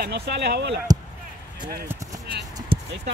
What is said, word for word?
No sales a bola. Ahí está.